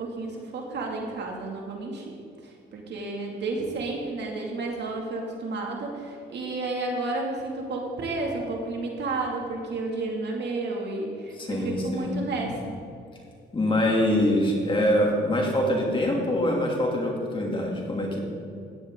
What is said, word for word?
um pouquinho sufocada em casa, não vou mentir. Porque desde sempre, né, desde mais nova eu fui acostumada, e aí agora eu me sinto um pouco presa, um pouco limitada, porque o dinheiro não é meu, e sim, eu fico sim. muito nessa. Mas é mais falta de tempo ou é mais falta de oportunidade? Como é que